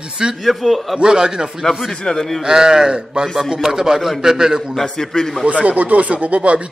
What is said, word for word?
ici ouais la Guinée Afrique na Afrique ici na Tanzanie eh ba combattre ba pepele kuna na sepeli ma